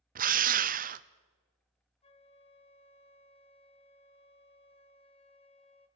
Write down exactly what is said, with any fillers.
(no speech)